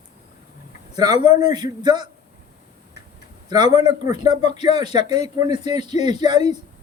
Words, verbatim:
श्रावण शुद्ध श्रावण कृष्ण पक्ष शके एकोणीसशे शेहेचाळीस